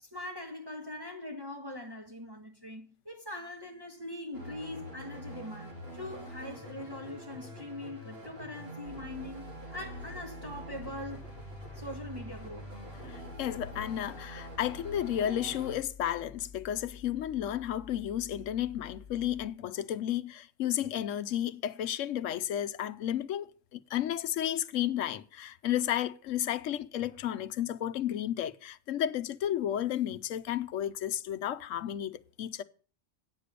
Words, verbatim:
Smart agriculture and renewable energy monitoring. It simultaneously increases energy demand through high resolution streaming, cryptocurrency mining, and unstoppable social media growth. Yes, and uh, I think the real issue is balance because if humans learn how to use internet mindfully and positively, using energy efficient devices and limiting unnecessary screen time and recy- recycling electronics and supporting green tech, then the digital world and nature can coexist without harming eith- each other.